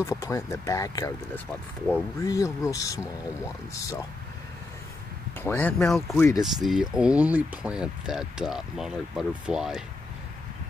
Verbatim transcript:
Beautiful plant in the backyard, and there's about four real, real small ones. So, plant milkweed is the only plant that uh, monarch butterfly